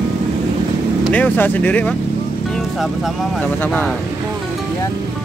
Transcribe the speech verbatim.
Ini usaha sendiri, Bang? Ini usaha bersama, Mas. Sama-sama. Nah, itu kemudian